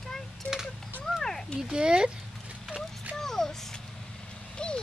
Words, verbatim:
Back to the park. You did?